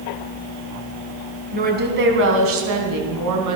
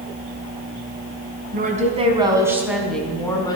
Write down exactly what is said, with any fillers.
Nor did they relish spending more money